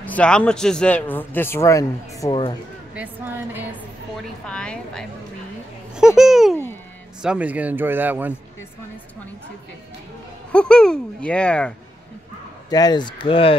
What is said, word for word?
So how much is that this run for? This one is forty-five, I believe. Woohoo! Somebody's gonna enjoy that one. This one is twenty-two fifty. Woohoo! Yeah. That is good.